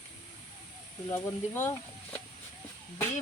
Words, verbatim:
লবণ দিব, দিয়ে